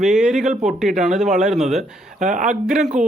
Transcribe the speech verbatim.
വേരുകൾ പൊട്ടിയിട്ടാണ് ഇത് വളരുന്നത്. അഗ്രം